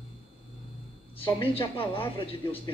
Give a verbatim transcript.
Somente a palavra de Deus